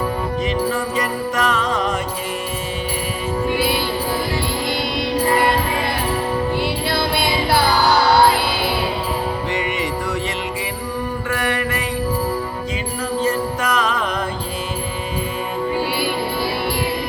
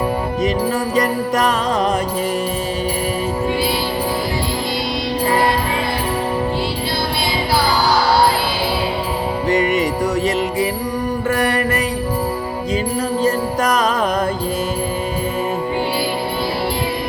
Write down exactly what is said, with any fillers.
இன்னும் என் தாயே விழி துயில்கின்றனை இன்னும் என் தாயே